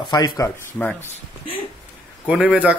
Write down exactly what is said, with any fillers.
Five carbs max. कोने में जाकर